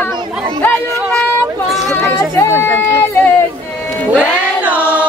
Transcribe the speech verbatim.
Bueno.